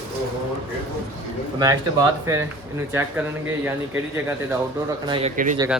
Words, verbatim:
match ਤੋਂ ਬਾਅਦ ਫਿਰ ਇਹਨੂੰ ਚੈੱਕ ਕਰਨਗੇ, ਯਾਨੀ ਕਿਹੜੀ ਜਗ੍ਹਾ ਤੇ ਆਊਟਡੋਰ ਰੱਖਣਾ ਜਾਂ ਕਿਹੜੀ ਜਗ੍ਹਾ